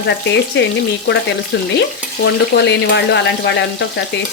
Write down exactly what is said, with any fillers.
ఒకసారి టేస్ట్ చేయండి, మీకు కూడా తెలుస్తుంది. వండుకోలేని వాళ్ళు అలాంటి వాళ్ళు అంతా ఒకసారి టేస్ట్